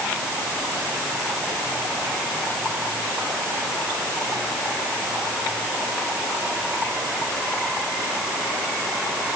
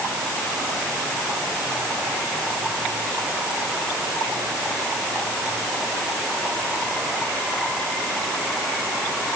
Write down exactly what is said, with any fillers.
(no speech)